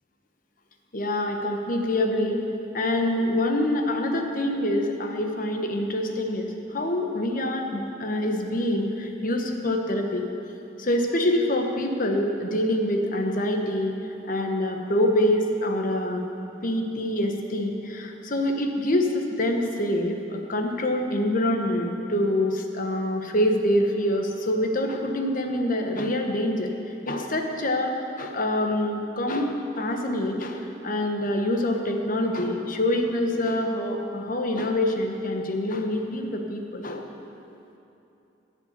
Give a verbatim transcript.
Yeah, I completely agree. And one another thing is I find interesting is how V R uh, is being used for therapy. So especially for people dealing with anxiety and uh, pro-base or uh, P T S D, so it gives us- them safe, a controlled environment to uh, face their fears. So without putting them in the real danger, it's such a um, compassionate and uh, use of technology, showing us uh, how, how innovation can genuinely heal the people.